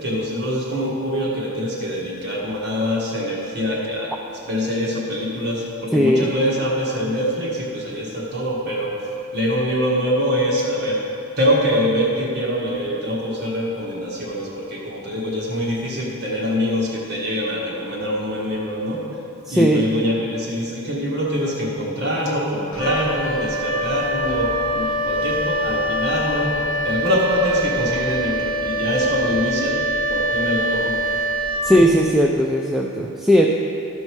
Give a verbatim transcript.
que los celos es como un hobby que le tienes que dedicar más energía que a ver series o películas, porque sí. muchas veces abres el Netflix y pues ahí está todo, pero leer un libro nuevo es, a ver, tengo que ver qué quiero leer, tengo que buscar recomendaciones, porque como te digo, ya es muy difícil tener amigos que te lleguen a recomendar un buen libro, ¿no? Sí. Y luego ya me decís, ¿qué libro tienes que encontrarlo, comprarlo, descargarlo, cualquier cosa, alquilarlo? De alguna forma tienes que conseguir el libro, y ya es cuando inicia por fin el hobby. Sí, sí, es cierto, sí, es cierto. Sí,